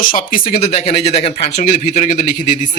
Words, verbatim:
সবকিছু কিন্তু দেখেন, এই যে দেখেন ফাংশন কিন্তু ভিতরে কিন্তু লিখে দিয়ে দিচ্ছে।